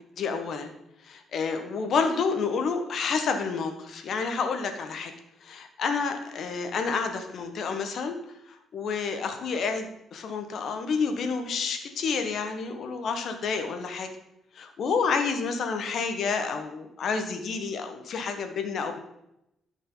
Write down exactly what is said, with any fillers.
دي أولًا. آآ وبرضه نقوله حسب الموقف، يعني هاقول لك على حاجة، أنا آآ أنا قاعدة في منطقة مثلًا وأخويا قاعد في منطقة بيني وبينه مش كتير يعني نقوله عشر دقايق والّا حاجة، وهو عايز مثلًا حاجة أو عاوز ييجي لي أو في حاجة بيننا أو